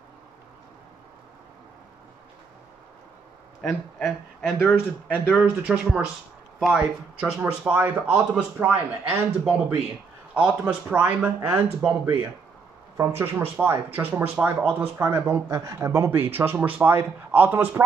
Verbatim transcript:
And and and there's the and there's the Transformers five, Transformers five, Optimus Prime and Bumblebee, Optimus Prime and Bumblebee, from Transformers five, Transformers five, Optimus Prime and, Bum uh, and Bumblebee, Transformers five, Optimus Prime.